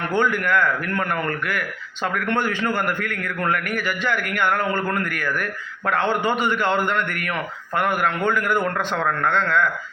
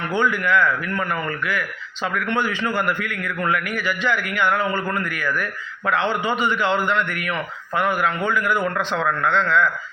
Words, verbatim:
கோல்டுங்க win பண்ணவங்களுக்கு. So அப்படி இருக்கும்போது விஷ்ணுக்கு அந்த ஃபீலிங் இருக்கும்ல. நீங்கள் ஜட்ஜாக இருக்கீங்க, அதனால் உங்களுக்கு ஒன்றும் தெரியாது. பட் அவர் தோற்றதுக்கு அவருக்கு தானே தெரியும். பதினோரு கிராம் கோல்டுங்கிறது ஒன்றரை சவரன் நகைங்க.